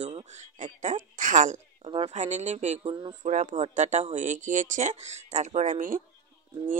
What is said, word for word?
একটা থাল। আবার ফাইনালি বেগুন পোড়া ভর্তাটা হয়ে গিয়েছে। তারপর আমি নিয়ে